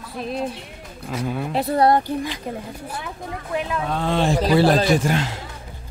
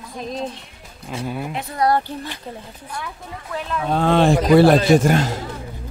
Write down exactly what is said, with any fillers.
Sí. Ajá. He sudado aquí más que los ejercicios. Ah, es una escuela. Ah, escuela, etcétera.